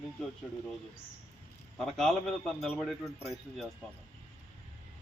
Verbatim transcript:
నుంచి వచ్చాడు ఈరోజు తన కాళ్ళ మీద తను నిలబడేటువంటి ప్రయత్నం చేస్తా ఉన్నాడు.